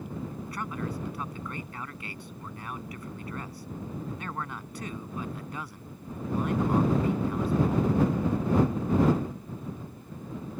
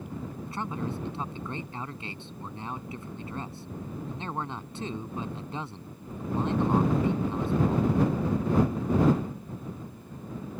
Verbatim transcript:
The trumpeters atop the great outer gates were now differently dressed, and there were not two, but a dozen, lined along the great palace wall.